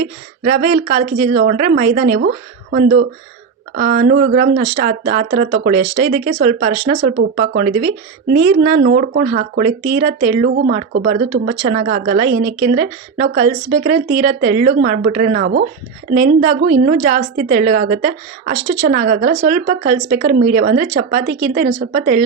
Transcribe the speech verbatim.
ರವೆಯಲ್ಲಿ ಕಾಲು K G ತೊಗೊಂಡ್ರೆ ಮೈದಾ ನೀವು ಒಂದು ನೂರು ಗ್ರಾಮ್ನಷ್ಟು ಆ ಆ ಥರ ತೊಗೊಳ್ಳಿ ಅಷ್ಟೇ. ಇದಕ್ಕೆ ಸ್ವಲ್ಪ ಅರಿಶಿನ ಸ್ವಲ್ಪ ಉಪ್ಪು ಹಾಕ್ಕೊಂಡಿದ್ದೀವಿ. ನೀರನ್ನ ನೋಡ್ಕೊಂಡು ಹಾಕ್ಕೊಳ್ಳಿ, ತೀರಾ ತೆಳ್ಳಗೂ ಮಾಡ್ಕೋಬಾರ್ದು, ತುಂಬ ಚೆನ್ನಾಗಿ ಆಗಲ್ಲ. ಏನಕ್ಕೆ ಅಂದರೆ ನಾವು ಕಲಿಸ್ಬೇಕಾದ್ರೆ ತೀರಾ ತೆಳ್ಳಗೆ ಮಾಡಿಬಿಟ್ರೆ ನಾವು ನೆಂದಾಗೂ ಇನ್ನೂ ಜಾಸ್ತಿ ತೆಳ್ಳಗಾಗುತ್ತೆ, ಅಷ್ಟು ಚೆನ್ನಾಗಾಗಲ್ಲ. ಸ್ವಲ್ಪ ಕಲಿಸ್ಬೇಕಾದ್ರೆ ಮೀಡಿಯಮ್ ಅಂದರೆ ಚಪಾತಿಗಿಂತ ಇನ್ನೂ ಸ್ವಲ್ಪ ತೆಳ್ಳಗೆ